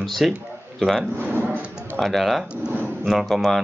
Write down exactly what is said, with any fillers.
C itu kan adalah nol koma